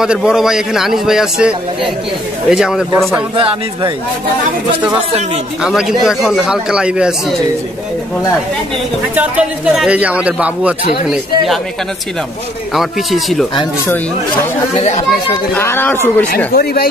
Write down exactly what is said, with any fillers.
আমাদের বড় ভাই এখানে আনিস ভাই আছে, এই যে আমাদের বড় ভাই আনিস ভাই, বুঝতে পারছেন নি? আমরা কিন্তু এখন হালকা লাইভে আছি। এই যে আমাদের বাবু আছে এখানে, আমি এখানে ছিলাম, আমার পিছিয়ে ছিল। আর আমার শো করিস না।